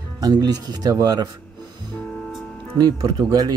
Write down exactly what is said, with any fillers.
английских товаров. Ну и Португалия